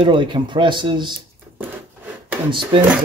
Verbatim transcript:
literally compresses and spins